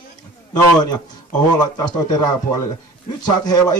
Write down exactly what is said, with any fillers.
Noin, ja oho, laittaa toi terää puolelle. Nyt saat he olla